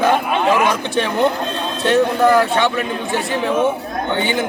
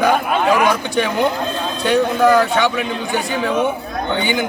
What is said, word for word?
ఎవరు వర్క్ చేయము చేయకుండా షాపులన్నీ మూసేసి మేము ఈయన